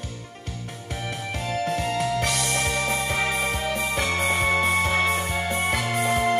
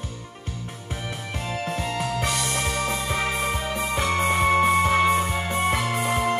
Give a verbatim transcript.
(no speech)